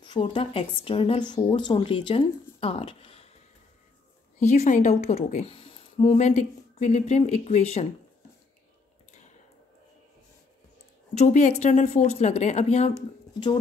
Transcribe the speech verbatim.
for the external force on region R. ये find out करोगे. Moment equilibrium equation, जो भी external force लग रहे हैं, अब यहाँ जो